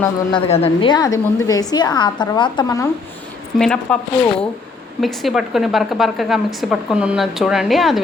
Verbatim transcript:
అది ఉన్నది కదండి, అది ముందు వేసి ఆ తర్వాత మనం మినప్పప్పు మిక్సీ పట్టుకొని బరక బరకగా మిక్సీ పట్టుకొని ఉన్నది చూడండి, అది